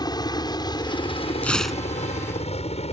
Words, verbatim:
(no speech)